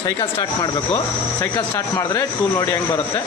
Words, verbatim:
Cycle start ಮಾಡಬೇಕು. Cycle start ಮಾಡಿದ್ರೆ tool ನೋಡಿ ಹೆಂಗೆ ಬರುತ್ತೆ.